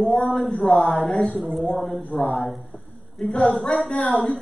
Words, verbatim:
Warm and dry, nice and warm and dry. Because right now, you